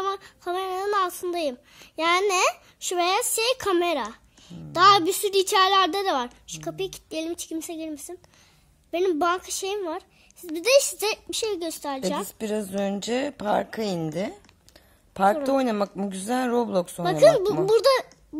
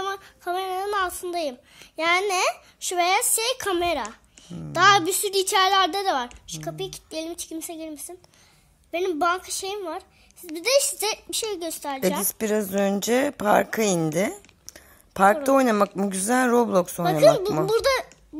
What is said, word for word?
Ama kameranın altındayım. Yani şu beyaz şey kamera. Hmm. Daha bir sürü içerilerde de var. Şu hmm. kapıyı kilitleyelim, hiç kimse girmesin. Benim banka şeyim var. Bir de size bir şey göstereceğim. Edis biraz önce parka indi. Parkta Doğru. oynamak mı güzel, Roblox oynamak Bakın, bu, mı? Bakın burada